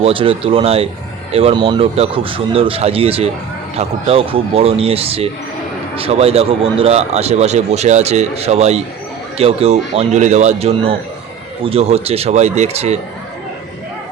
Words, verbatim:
বছরের তুলনায় এবার মণ্ডপটা খুব সুন্দর সাজিয়েছে, ঠাকুরটাও খুব বড় নিয়ে এসছে। সবাই দেখো বন্ধুরা আশেপাশে বসে আছে, সবাই কেউ কেউ অঞ্জলি দেওয়ার জন্য, পুজো হচ্ছে সবাই দেখছে।